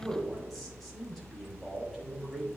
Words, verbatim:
fewer ones seem to be involved in the great